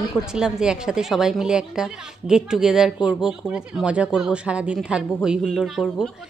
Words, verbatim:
করছিলাম যে একসাথে সবাই মিলে একটা গেট টুগেদার করব, খুব মজা করব, সারা দিন থাকবো, হই হুল্লোড় করব।